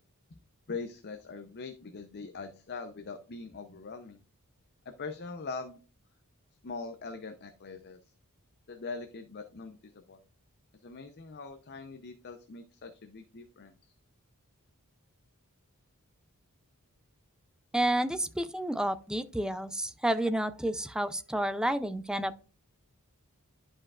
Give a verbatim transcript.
Bracelets are great because they add style without being overwhelming. I personally love small, elegant necklaces. They're delicate but noticeable. It's amazing how tiny details make such a big difference. And speaking of details, have you noticed how store lighting can up